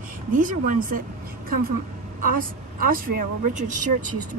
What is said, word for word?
These are ones that come from Aust Austria, where Richard Schurz used to be.